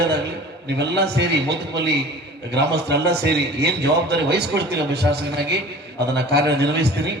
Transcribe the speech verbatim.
ನೀವೆಲ್ಲ ಸೇರಿ ಮೋತಪಲ್ಲಿ ಗ್ರಾಮಸ್ಥರೆಲ್ಲ ಸೇರಿ ಏನ್ ಜವಾಬ್ದಾರಿ ವಹಿಸ್ಕೊಳ್ತೀವಿ ಒಬ್ಬ ಶಾಸಕನಾಗಿ ಅದನ್ನ ಕಾರ್ಯನಿರ್ವಹಿಸ್ತೀನಿ.